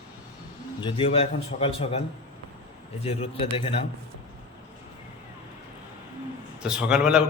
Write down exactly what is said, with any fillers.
যদিও বা এখন সকাল সকাল, এই যে রোদটা দেখে নাও। তো সকালবেলা